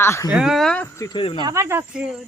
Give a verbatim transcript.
ঠিক হয়ে যাবে না আবার যাচ্ছে